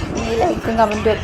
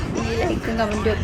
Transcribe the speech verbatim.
ഈ ലൈക്കും കമൻറ്റും